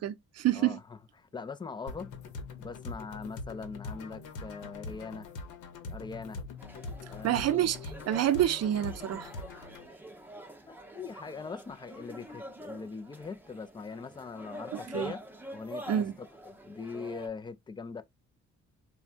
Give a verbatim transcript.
كده. آه، لأ باسمع آفا، باسمع مثلًا عندك ريانا، أريانا ما آآ باحبش ما باحبش ريهانة بصراحة. أي حاجة، أنا باسمع حاجة اللي بيتهت اللي بيجيب هِت باسمع، يعني مثلًا لو عارفة سيا أغنية إمم. قصدك دي هِت جامدة.